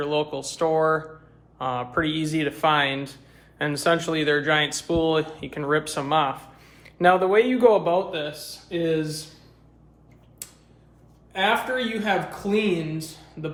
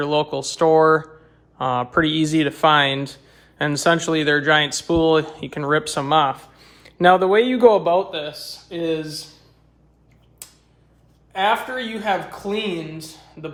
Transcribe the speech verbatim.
your local store. Uh, pretty easy to find, and essentially they're a giant spool. You can rip some off. Now the way you go about this is after you have cleaned the